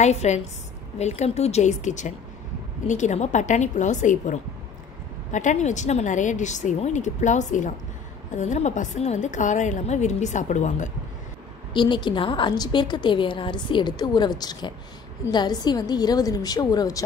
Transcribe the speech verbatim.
Hi friends, welcome to Jay's Kitchen. இன்னைக்கு நம்ம பட்டாணி புலாவ் செய்ய போறோம். பட்டாணி வச்சு நம்ம நிறைய டிஷ் செய்வோம். இன்னைக்கு புலாவ் செய்யலாம். அது வந்து நம்ம பசங்க வந்து காரம் இல்லாம விரும்பி சாப்பிடுவாங்க. இன்னைக்கு நான் அஞ்சு பேருக்கு தேவையான அரிசி எடுத்து ஊற வச்சிருக்கேன். இந்த அரிசி வந்து இருபது நிமிஷம் ஊற வச்சா